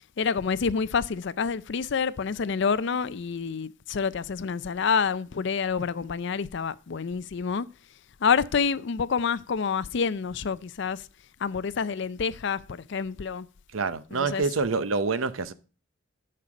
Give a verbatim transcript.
Era como decís, muy fácil, sacás del freezer, pones en el horno y solo te haces una ensalada, un puré, algo para acompañar y estaba buenísimo. Ahora estoy un poco más como haciendo yo quizás hamburguesas de lentejas, por ejemplo. Claro, no, Entonces, es que eso es lo, lo bueno es que hace,